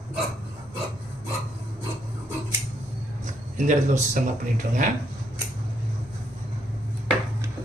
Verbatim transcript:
இந்த இடத்துல ஒரு சிசர் மார்க் பண்ணிட்டுருங்க.